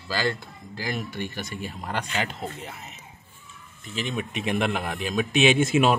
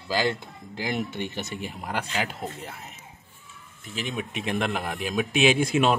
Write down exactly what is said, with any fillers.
Well done तरीके से ये हमारा सेट हो गया है। ठीक है जी, मिट्टी के अंदर लगा दिया। मिट्टी है जी इसकी नॉर्मल